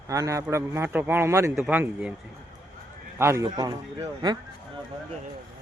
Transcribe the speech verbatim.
આને આપણે માટો પાણો મારીને તો ભાંગી જાય એમ છે. હાર્યો પાણો હે